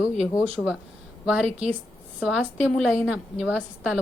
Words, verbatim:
యెహోషువ వారికి స్వాస్థ్యములైన నివాస స్థలం